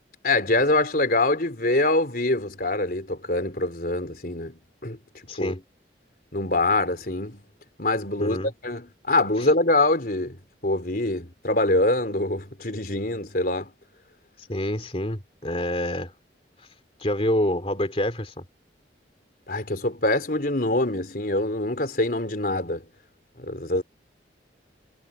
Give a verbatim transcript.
É, jazz eu acho legal de ver ao vivo, os caras ali tocando, improvisando, assim, né? Tipo, Sim. num bar, assim. Mas blues Uhum. é... Ah, blues é legal de, tipo, ouvir trabalhando, dirigindo, sei lá. Sim, sim. É, já viu o Robert Jefferson? Ai, que eu sou péssimo de nome, assim, eu nunca sei nome de nada.